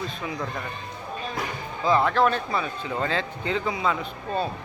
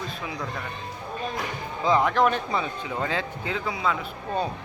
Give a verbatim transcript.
খুব সুন্দর জায়গাটা। ও আগে অনেক মানুষ ছিল, অনেক এরকম মানুষ কম।